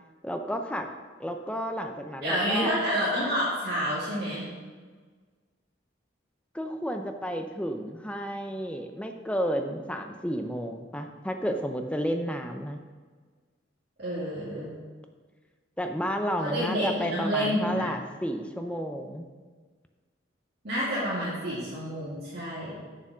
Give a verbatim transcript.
แล้วก็ค่ะแล้วก็หลังจากนั้นเดี๋ยวอันเราก็นี้ถ้าเกิดเราต้องออกเช้าใช่ไหมก็ควรจะไปถึงให้ไม่เกินสามสี่โมงปะถ้าเกิดสมมติจะเล่นน้ำนะเออจากบ้านเรามันน่าเพราะเด็กๆมันต้อจะไปประงเล่นมาณเท่าไหร่สี่ชั่วโมงน่าจะประมาณสี่ชั่วโมงใช่